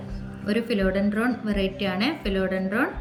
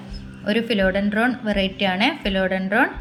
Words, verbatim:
ഒരു ഫിലോഡൻഡ്രോൺ വെറൈറ്റിയാണ് ഫിലോഡൻഡ്രോൺ